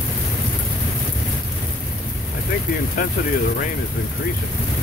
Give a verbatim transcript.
I think the intensity of the rain is increasing.